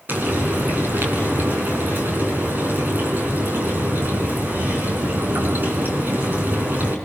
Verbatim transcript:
(no speech)